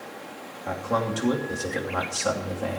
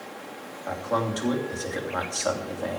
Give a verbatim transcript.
I clung to it as if it might suddenly vanish.